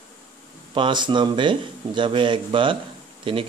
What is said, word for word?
পাঁচ নামবে, যাবে একবার, তিনি